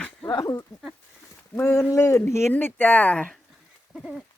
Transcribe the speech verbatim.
มือลื่นหินนี่จ้า